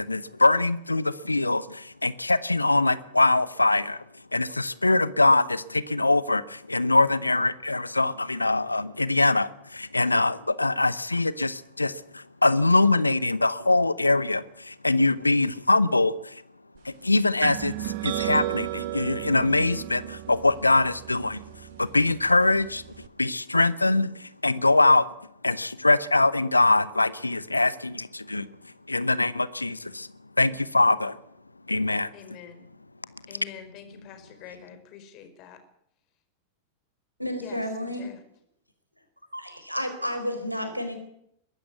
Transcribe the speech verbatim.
and it's burning through the fields and catching on like wildfire. And it's the Spirit of God that's taking over in northern Arizona, I mean, uh, uh, Indiana. And uh, I see it just, just illuminating the whole area. And you're being humbled, and even as it's, it's happening, you're in amazement of what God is doing. But be encouraged, be strengthened, and go out and stretch out in God like He is asking you to do. In the name of Jesus. Thank you, Father. Amen. Amen. Amen. Thank you, Pastor Greg. I appreciate that. Miz Yes, Matea. I, I was not going to